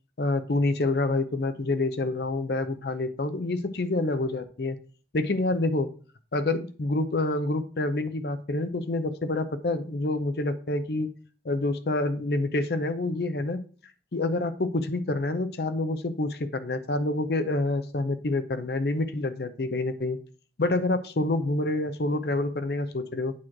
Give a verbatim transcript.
अ, तू नहीं चल रहा भाई तो मैं तुझे ले चल रहा हूँ, बैग उठा लेता हूँ, तो ये सब चीजें अलग हो जाती हैं। लेकिन यार देखो, अगर ग्रुप ग्रुप ट्रैवलिंग की बात करें ना, तो उसमें सबसे बड़ा पता है जो मुझे लगता है कि अ, जो उसका लिमिटेशन है वो ये है ना, कि अगर आपको कुछ भी करना है ना, तो चार लोगों से पूछ के करना है, चार लोगों के अ, सहमति में करना है, लिमिट ही लग जाती है कहीं ना कहीं। बट अगर आप सोलो घूम रहे हो या सोलो ट्रैवल करने का सोच रहे हो,